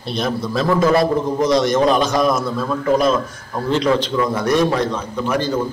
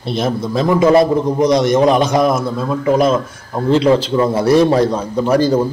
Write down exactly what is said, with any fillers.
இந்த மெமெண்டோலாம் கொடுக்கும்போது அது எவ்வளோ அழகாக அந்த மெமெண்டோலாம் அவங்க வீட்டில் வச்சுக்கிறோங்க. அதே மாதிரி தான் இந்த மாதிரி இதை வந்து